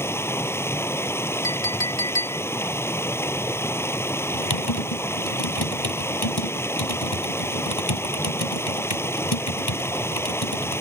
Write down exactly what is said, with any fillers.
(no speech)